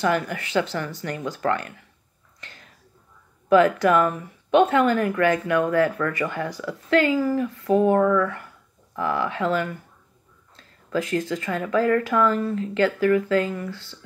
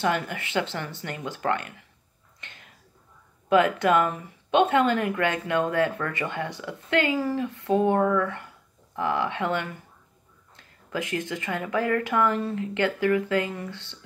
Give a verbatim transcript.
son, her stepson's name was Brian. But um, both Helen and Greg know that Virgil has a thing for uh, Helen, but she's just trying to bite her tongue, get through things,